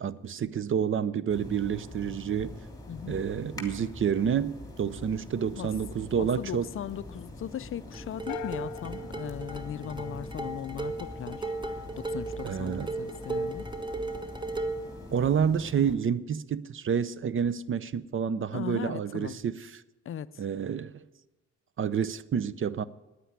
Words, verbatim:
altmış sekizde olan bir böyle birleştirici e, müzik yerine doksan üçte doksan dokuzda olan çok... doksan dokuzda da şey kuşağı değil mi ya tam e, Nirvana'lar falan onlar popüler. doksan üç doksan dokuz ee, oralarda şey Limp Bizkit, Rage Against Machine falan daha Aa, böyle evet, agresif tamam. evet. e, agresif müzik yapan